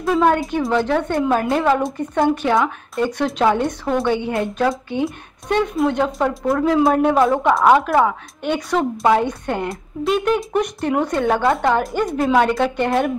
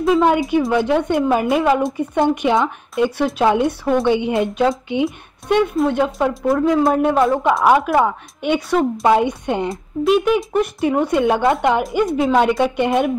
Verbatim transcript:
बीमारी की वजह से मरने वालों की संख्या एक सौ चालीस हो गई है, जबकि सिर्फ मुजफ्फरपुर में मरने वालों का आंकड़ा एक सौ बाईस है। बीते कुछ दिनों से लगातार इस बीमारी का कहर